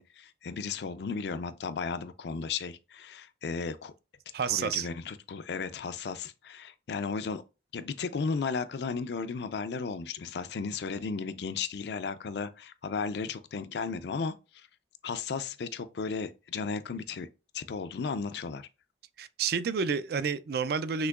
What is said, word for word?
e, birisi olduğunu biliyorum. Hatta bayağı da bu konuda şey e, ko- koruyucu Hassas. ve tutkulu. Evet, hassas. Yani o yüzden ya bir tek onunla alakalı hani gördüğüm haberler olmuştu. Mesela senin söylediğin gibi gençliğiyle alakalı haberlere çok denk gelmedim ama hassas ve çok böyle cana yakın bir ti- tip olduğunu anlatıyorlar. Şeyde böyle hani normalde böyle